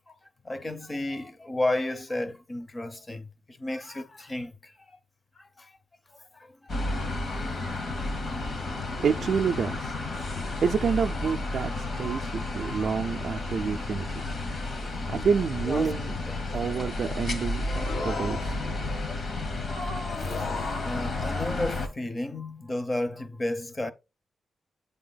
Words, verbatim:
I can see why you said interesting. It makes you think. It really does. It's a kind of book that stays with you long after you finish it. I've been mulling over the ending for days. Uh, I know that feeling. Those are the best kind.